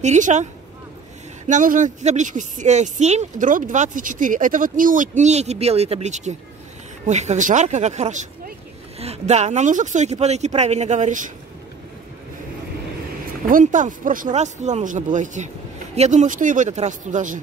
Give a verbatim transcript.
Ириша, нам нужно найти табличку семь дробь двадцать четыре. Это вот не, не эти белые таблички. Ой, как жарко, как хорошо. Да, нам нужно к Сойке подойти, правильно говоришь. Вон там, в прошлый раз туда нужно было идти. Я думаю, что и в этот раз туда же.